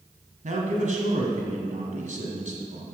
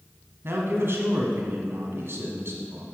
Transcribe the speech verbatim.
Now give us your opinion on these sins.